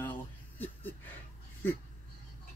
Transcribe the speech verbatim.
No.